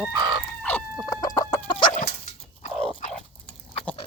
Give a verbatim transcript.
(no speech)